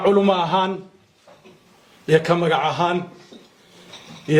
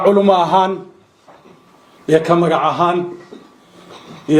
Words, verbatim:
culimo ahaan iyo ka magac ahaan